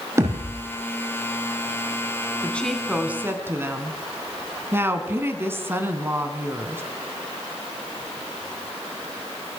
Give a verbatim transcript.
The chief ghost said to them, "Now pity this son-in-law of yours.